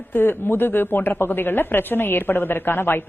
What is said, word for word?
முதுகு போன்ற பகுதிகளில் பிரச்சனை ஏற்படுவதற்கான வாய்ப்பு